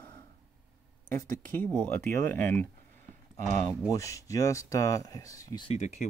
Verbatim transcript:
if the cable at the other end uh, was just, uh, you see the cable